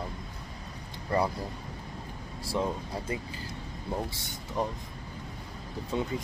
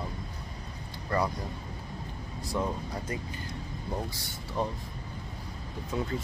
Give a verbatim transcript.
um, around him. So I think most of the Philippines